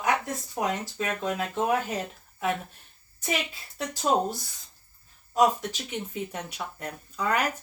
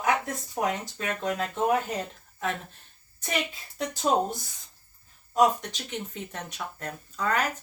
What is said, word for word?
At this point, we're going to go ahead and take the toes of the chicken feet and chop them. All right.